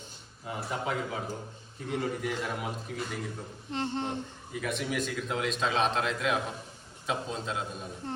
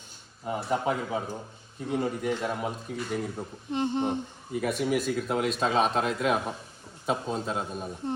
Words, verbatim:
ದಪ್ಪಾಗಿರ್ಬಾರ್ದು, ಕಿವಿ ನೋಡಿದೆ ಈ ಥರ ಮಲ್ ಕಿವಿ ಇದ್ದಂಗೆ ಇರಬೇಕು. ಈಗ ಹಸಿ ಮೇಸಿಗೆ ಇರ್ತಾವಲ್ಲ ಇಷ್ಟಾಗಲ್ಲ ಆ ಥರ ಇದ್ದರೆ ತಪ್ಪು ಅಂತಾರೆ ಅದನ್ನೆಲ್ಲ.